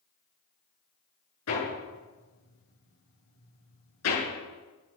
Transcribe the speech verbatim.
(no speech)